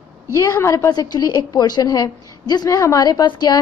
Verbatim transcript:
ये हमारे पास एक्चुअली एक पोर्शन है जिसमें हमारे पास क्या